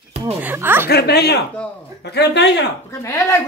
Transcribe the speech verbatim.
Pakai bengkel. Pakai bengkel. Pakai bengkel.